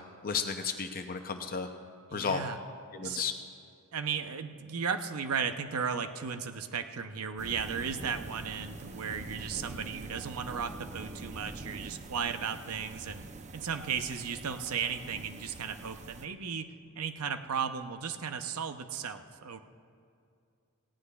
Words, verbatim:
listening and speaking when it comes to resolving Yeah. S arguments. I mean, uh, you're absolutely right. I think there are like two ends of the spectrum here where, yeah, there is that one end where you're just somebody who doesn't want to rock the boat too much. You're just quiet about things. And in some cases, you just don't say anything and you just kind of hope that maybe any kind of problem will just kind of solve itself over